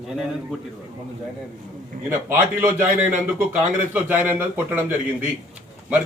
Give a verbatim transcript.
ఈయన పార్టీలో జాయిన్ అయినందుకు కాంగ్రెస్ లో జాయిన్ అయినందుకు కొట్టడం జరిగింది.